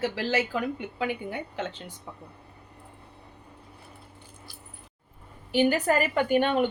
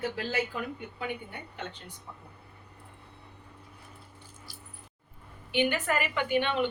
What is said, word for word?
Bell ஐக்கானும் click பண்ணிக்கோங்க. Collections பார்க்கலாம். இந்த சாரீ பார்த்தீங்கன்னா உங்களுக்கு